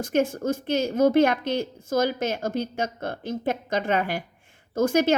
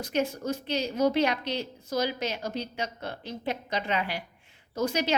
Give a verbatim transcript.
उसके उसके वो भी आपके सोल पे अभी तक इम्पैक्ट कर रहा है, तो उसे भी